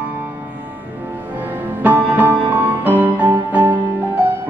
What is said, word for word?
(no speech)